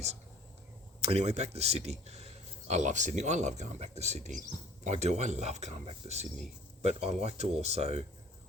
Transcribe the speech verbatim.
Anyway, back to Sydney. I love Sydney. I love going back to Sydney. I do. I love going back to Sydney. But I like to also